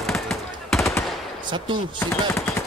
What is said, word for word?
Satu, seatbelt.